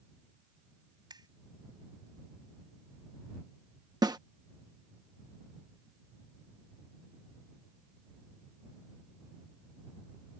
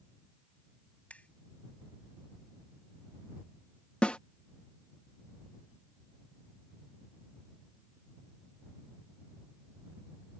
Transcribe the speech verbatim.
(no speech)